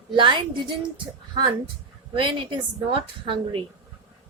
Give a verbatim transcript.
Lion didn't hunt when it is not hungry.